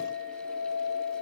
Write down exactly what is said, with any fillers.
(no speech)